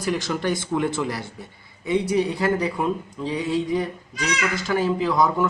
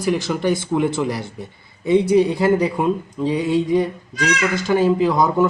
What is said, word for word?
সিলেকশনটা স্কুলে চলে আসবে। এই যে এখানে দেখুন যে এই যে যেই প্রতিষ্ঠানে এমপিও হওয়ার কোনো